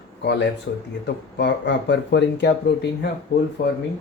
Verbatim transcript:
Collapse होती है। तो परफोरिन क्या प्रोटीन है? Whole forming